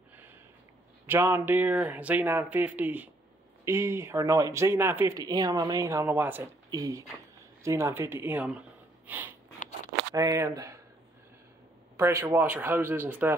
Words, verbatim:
John Deere Z nine fifty E, or no, Z nine fifty M, I mean. I don't know why I said E. Z nine fifty M. And pressure washer hoses and stuff.